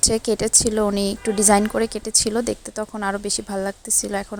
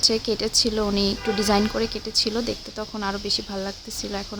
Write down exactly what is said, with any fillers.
সে কেটেছিল, উনি একটু ডিজাইন করে কেটেছিল, দেখতে তখন আরও বেশি ভালো লাগতেছিল। এখন